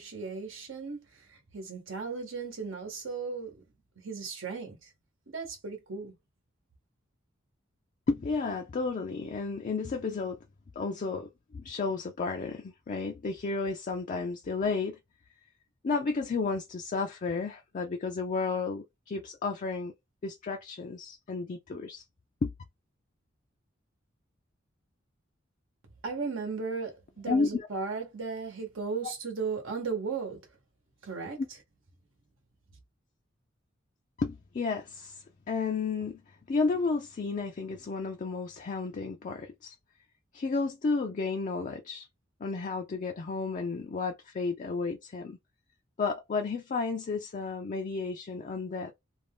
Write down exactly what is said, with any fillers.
appreciation, his intelligence, and also his strength. That's pretty cool. Yeah, totally. And in this episode also shows a pattern, right? The hero is sometimes delayed, not because he wants to suffer, but because the world keeps offering distractions and detours. I remember there was a part that he goes to the underworld, correct? Yes, and the underworld scene, I think it's one of the most haunting parts. He goes to gain knowledge on how to get home and what fate awaits him. But what he finds is a mediation on death.